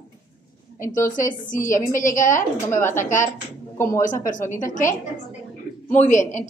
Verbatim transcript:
Entonces, si a mí me llega a dar, no me va a atacar como esas personitas que... Muy bien. Entonces,